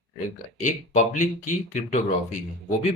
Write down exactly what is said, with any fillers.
एक एक पब्लिक की क्रिप्टोग्राफी है, वो भी